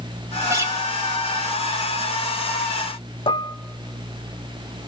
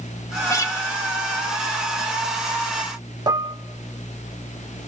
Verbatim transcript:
(no speech)